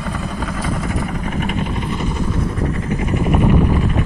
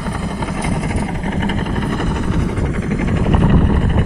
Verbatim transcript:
(no speech)